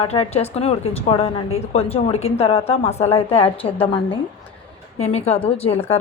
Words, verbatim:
Water add చేసుకుని ఉడికించుకోవడమేనండి. ఇది కొంచెం ఉడికిన తర్వాత మసాలా అయితే యాడ్ చేద్దామండి. ఏమీ కాదు, జీలకర్ర,